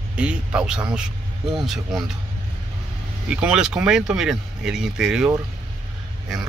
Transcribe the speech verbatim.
y pausamos un segundo. Y como les comento, miren, el interior en